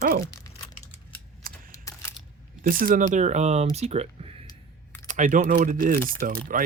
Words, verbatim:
Oh. This is another um, secret. I don't know what it is, though. But I